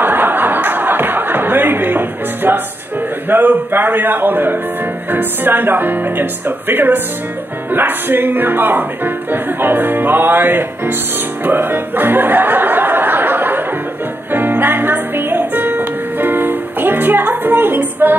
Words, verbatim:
Maybe it's just that no barrier on earth can stand up against the vigorous, lashing army of my sperm. That must be it. Picture a flailing sperm.